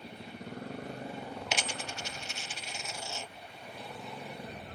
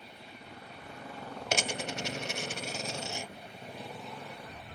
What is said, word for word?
(no speech)